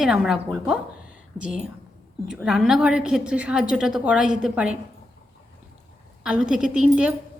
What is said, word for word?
আমরা বলবো যে রান্নাঘরের ক্ষেত্রে সাহায্যটা তো করাই যেতে পারে। আলু থেকে তিনটে